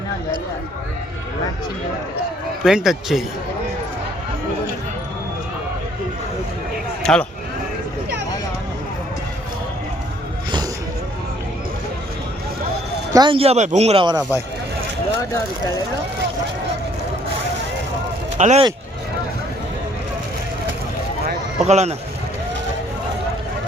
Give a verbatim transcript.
pant જ છે હાલો કાંઈ ગયા ભાઈ ભૂંગરા વાળા ભાઈ અલે પકડો ને